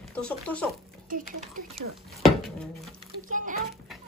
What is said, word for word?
Tusok-tusok. Tusok-tusok. Hmm.